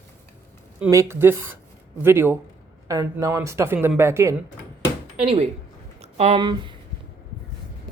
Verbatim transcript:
make this video, and now I'm stuffing them back in. Anyway, um